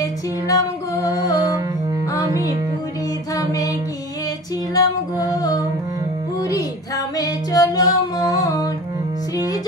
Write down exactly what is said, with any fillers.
গিয়েছিলাম গো আমি পুরী ধামে গিয়েছিলাম গো পুরী ধামে চলো মন শ্রী